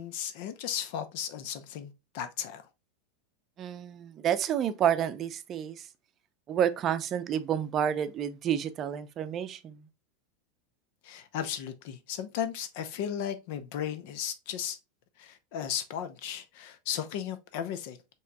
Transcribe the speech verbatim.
and just focus on something tactile. Mm, that's so important these days. We're constantly bombarded with digital information. Absolutely. Sometimes I feel like my brain is just a sponge, soaking up everything.